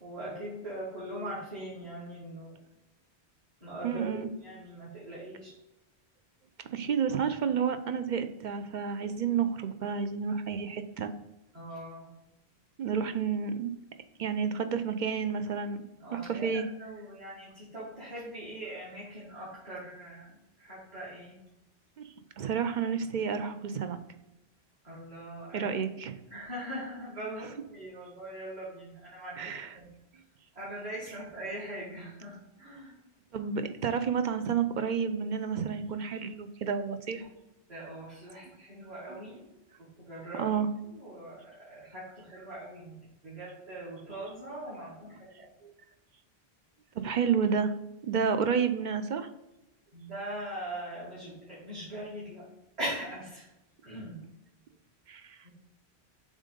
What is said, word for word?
وأكيد كلّهم عارفين يعني إنه ما إمم، قرّرتِ إمم. يعني ما تقلقيش. أكيد، بس عارفة اللي هو أنا زهقت، فعايزين نخرج بقى، عايزين نروح أي حتة. آه. نروح ن يعني نتغدى في مكان مثلًا، نروح آه، يا كافيه. ريت لو يعني أنتِ طَب تحبّي إيه أماكن أكتر، حابة إيه؟ بصراحة أنا نفسي أروح آكل سمك. الله إيه أيوه. رأيك؟ باموت فيه والله يالّا بينا، أنا ما عنديش مانع، أنا دايسة في أي حاجة. طب تعرفي مطعم سمك قريب مننا مثلًا يكون حلو كده ولطيف؟ ده آه، في واحد حلو أوي كنت جرّبته آه. وحاجته حلوة أوي هناك بجد وطازة ومعمول حلو أوي. طب حلو ده، ده قريب مننا صح؟ ده مش ب مش بعيد لأ، آسفة.